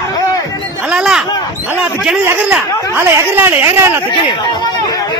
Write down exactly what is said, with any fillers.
ಅಲ್ಲ ಅಲ್ಲ ಅಲ್ಲ ಅದು ಗೆಣಿ ಎಗರ್ಲ ಅಲ್ಲ ಎಗರ್ಲ ಎಗರ ಅಲ್ಲ ಅದು ಗೆಣಿ